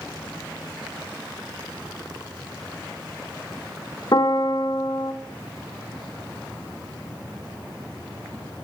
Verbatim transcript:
(no speech)